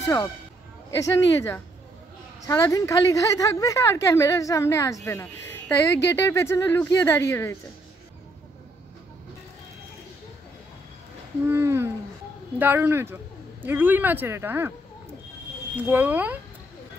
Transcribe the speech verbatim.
সব এসে নিয়ে যা, সারাদিন খালি গায়ে থাকবে আর ক্যামেরার সামনে আসবে না, তাই ওই গেটের পেছনে লুকিয়ে দাঁড়িয়ে রয়েছে। হুম দারুণ হয়েছে, রুই মাছের এটা। হ্যাঁ গরম